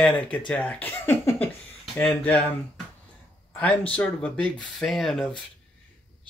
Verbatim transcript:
panic attack. And um, I'm sort of a big fan of